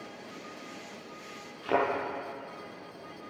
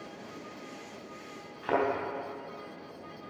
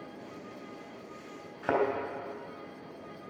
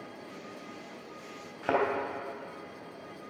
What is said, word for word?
(no speech)